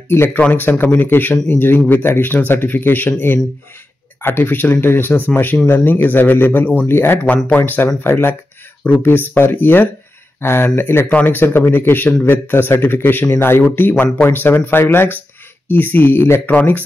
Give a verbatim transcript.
electronics and communication engineering with additional certification in artificial intelligence machine learning is available only at one point seven five lakh rupees per year, and electronics and communication with the certification in I O T one point seven five lakhs, E C E electronics